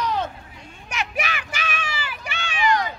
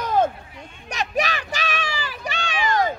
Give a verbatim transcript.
Despierte.